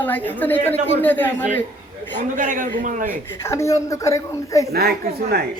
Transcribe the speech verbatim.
আমি অন্ধকারে ঘুমতেছি না, কিছু নাই।